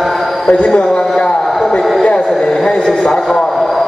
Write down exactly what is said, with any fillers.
ไปที่เมืองลังกาเพื่อไปแก้เสน่ห์ให้สุสาคร